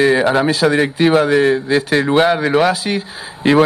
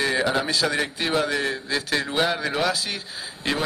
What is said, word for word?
a la mesa directiva de, de este lugar, del Oasis, y bueno,